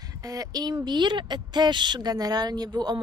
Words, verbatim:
Imbir też generalnie był omawiany